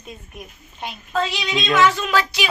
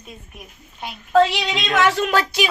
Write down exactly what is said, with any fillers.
this gift. Thank you. और ये मेरी मासूम बच्ची